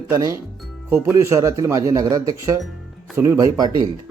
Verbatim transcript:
त्याने खोपोली शहरातील माजी नगराध्यक्ष सुनीलभाई पाटील